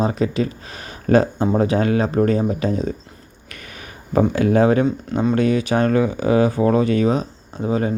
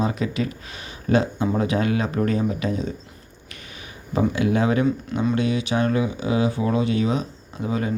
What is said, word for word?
മാർക്കറ്റിൽ അല്ല നമ്മുടെ ചാനലിൽ അപ്ലോഡ് ചെയ്യാൻ പറ്റാഞ്ഞത്. അപ്പം എല്ലാവരും നമ്മുടെ ഈ ചാനൽ ഫോളോ ചെയ്യുക. അതുപോലെ